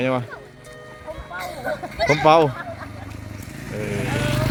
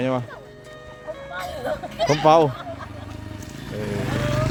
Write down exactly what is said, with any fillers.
ใช่ปะผมเป่าเออ